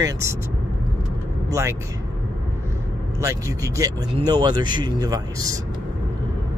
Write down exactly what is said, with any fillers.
experienced like like you could get with no other shooting device.